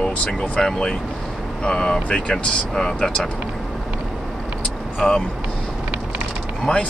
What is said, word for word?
single family, uh, vacant, uh, that type of thing. Um, my